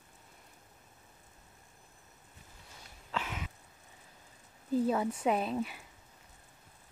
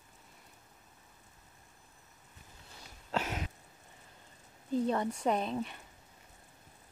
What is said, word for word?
ย้อนแสง